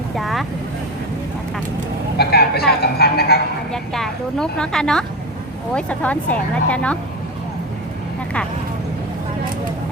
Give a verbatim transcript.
จ๋านะคะประกาศประชาสัมพันธ์นะครับบรรยากาศดูนกเนาะค่ะเนาะโอ้ยสะท้อนแสงแล้วจ้ะเนาะนะคะ